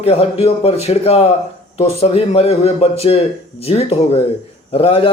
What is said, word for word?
के हड्डियों पर छिड़का तो सभी मरे हुए बच्चे जीवित हो गए। राजा